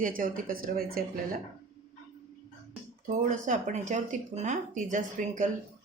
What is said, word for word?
याच्यावरती पसरवायचं आहे आपल्याला. थोडंसं आपण याच्यावरती पुन्हा पिझ्झा स्प्रिंकल